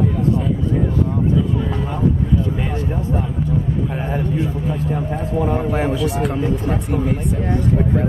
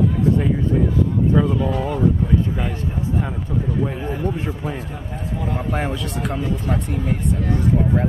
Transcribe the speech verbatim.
because they usually throw the ball all over the place. You guys kind of took it away. What was your plan? My plan was just to come in with my teammates and we was going to